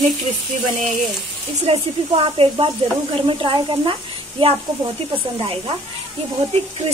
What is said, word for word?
Crispy बनेंगे। इस recipe को आप एक बार जरूर घर में ट्राई करना, ये आपको बहुत ही पसंद आएगा। ये बहुत ही